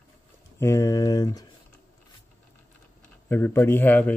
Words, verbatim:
and everybody have a